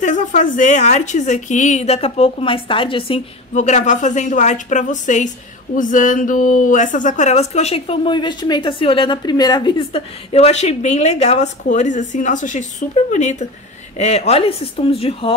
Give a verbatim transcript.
certeza fazer artes aqui, daqui a pouco, mais tarde, assim, vou gravar fazendo arte pra vocês, usando essas aquarelas que eu achei que foi um bom investimento, assim, olhando à primeira vista, eu achei bem legal as cores, assim, nossa, eu achei super bonita. É, olha esses tons de rosa.